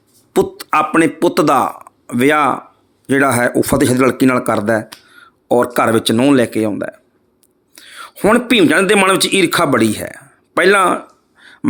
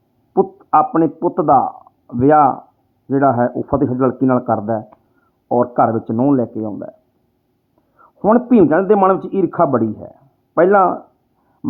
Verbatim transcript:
ਪੁੱਤ ਆਪਣੇ ਪੁੱਤ ਦਾ ਵਿਆਹ ਜਿਹੜਾ ਹੈ ਉਹ ਫਤਿਹ ਦੀ ਲੜਕੀ ਨਾਲ ਕਰਦਾ ਔਰ ਘਰ ਵਿੱਚ ਨੂੰਹ ਲੈ ਕੇ ਆਉਂਦਾ। ਹੁਣ ਭੀਮ ਚੰਦ ਦੇ ਮਨ ਵਿੱਚ ਈਰਖਾ ਬੜੀ ਹੈ। ਪਹਿਲਾਂ